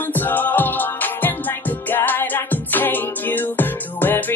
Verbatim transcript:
on top. And like a guide, I can take you through every